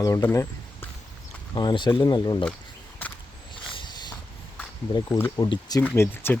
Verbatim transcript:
അതുകൊണ്ട് തന്നെ ആനശല്യം നല്ല ഉണ്ടാവും. ഇവിടെ ഒടിച്ച് മെതിച്ചിട്ട്